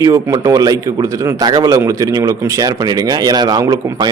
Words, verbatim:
வீடியோவுக்கு மட்டும் ஒரு லைக் கொடுத்துட்டு இந்த தகவலை உங்களுக்கு தெரிஞ்சவங்களுக்கும் ஷேர் பண்ணிவிடுங்க. ஏன்னா அது அவங்களுக்கும் பயன்